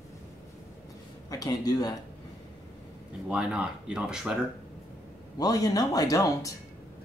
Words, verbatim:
I can't do that. And why not? You don't have a shredder? Well, you know I don't.